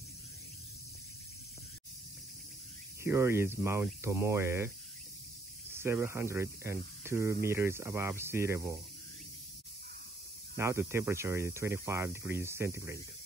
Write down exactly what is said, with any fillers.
Here is Mount Tomoe, seven hundred two meters above sea level. Now the temperature is twenty-five degrees centigrade.